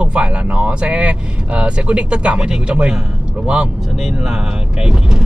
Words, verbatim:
không phải là nó sẽ uh, sẽ quyết định tất cả mọi thứ cho mình, đúng không? Cho nên là cái, cái